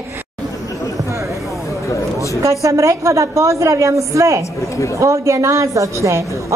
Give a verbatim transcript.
Kad sam rekla da pozdravljam sve ovdje nazočne,